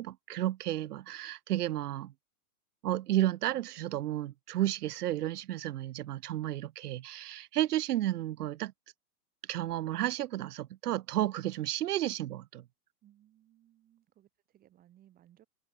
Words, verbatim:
막 그렇게 막 되게 막 "어 이런 딸을 두셔서 너무 좋으시겠어요." 이러시면서 막 인제 막 정말 이렇게 해 주시는 걸 딱 경험을 하시고 나서부터 더 그게 좀 심해지신 것 같더라고요. 음. 거기서 되게 많이 만족